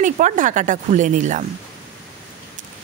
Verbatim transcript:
পর ঢাকাটা খুলে নিলাম।